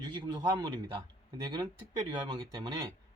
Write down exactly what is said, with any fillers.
유기금속 화합물입니다. 근데 이거는 특별히 위험하기 때문에